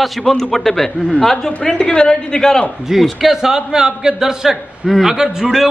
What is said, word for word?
Chiffon दुपट्टे पे। आज जो प्रिंट की वैरायटी दिखा रहा हूँ उसके साथ में आपके दर्शक अगर जुड़े